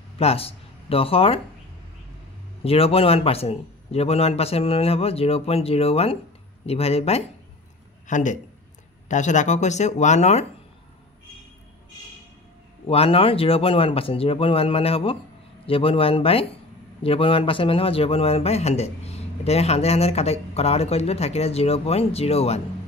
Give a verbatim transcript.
plus দহৰ zero point one percent zero point one percent মানে হ'ব zero point zero one divided by one hundred তাৰপিছত আকৌ কৈছে one or one or zero point one percent zero point one মানে হ'ব zero point one by zero point one percent মানে হ'ব zero point one by one hundred এতিয়া one hundred one hundred কাটা কাটা কৰিলে থাকিলে zero point zero one